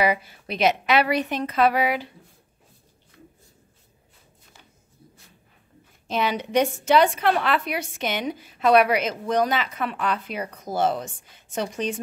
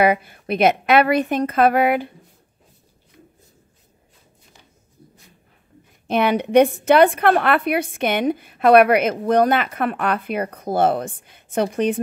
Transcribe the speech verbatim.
We get everything covered. And this does come off your skin, however, it will not come off your clothes. So please